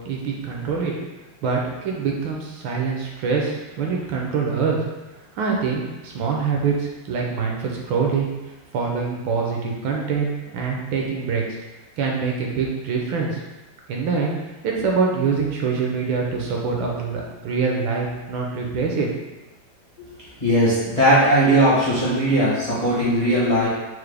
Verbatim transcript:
if we control it, but it becomes silent stress when it controls us. I think small habits like mindful scrolling, following positive content, and taking breaks can make a big difference. In the end, it's about using social media to support our li- real life, not replace it. Yes, that idea of social media supporting real life